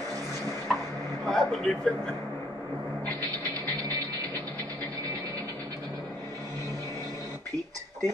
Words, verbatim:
What happened? We fit me. Pete D.